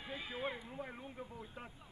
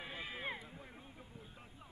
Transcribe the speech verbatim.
zece ore, nu mai lungă, vă uitați.